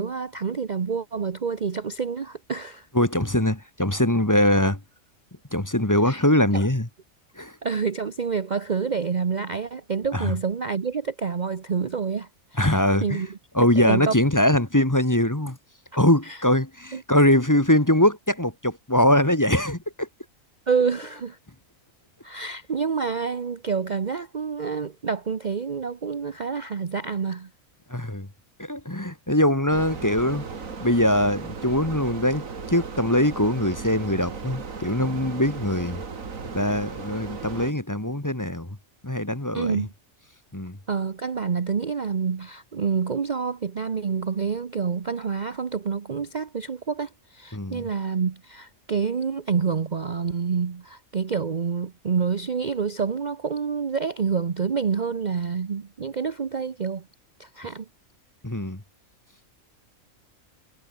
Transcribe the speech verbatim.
à, thắng thì là vua mà thua thì trọng sinh á. Vua trọng sinh à? Trọng sinh về trọng sinh về quá khứ làm gì Trọng, á? ừ, trọng sinh về quá khứ để làm lại á. Đến lúc mà À, sống lại biết hết tất cả mọi thứ rồi á à, thì nó ồ sẽ giờ thành nó công. chuyển thể thành phim hơi nhiều đúng không? Ồ, coi coi review phim Trung Quốc chắc một chục bộ là nó vậy. Ừ, nhưng mà kiểu cảm giác ừ, đọc thấy nó cũng khá là hả dạ mà. Ừ. Nói chung nó kiểu bây giờ Trung Quốc nó luôn đoán trước tâm lý của người xem người đọc á. Kiểu nó biết người ta tâm lý người ta muốn thế nào, nó hay đánh vào Ừ. vậy. Ừ. Ờ, căn bản là tớ nghĩ là ừm, cũng do Việt Nam mình có cái kiểu văn hóa phong tục nó cũng sát với Trung Quốc ấy, Ừ. nên là cái ảnh hưởng của ừm, cái kiểu lối suy nghĩ lối sống nó cũng dễ ảnh hưởng tới mình hơn là những cái nước phương Tây kiểu chẳng hạn. Ừ.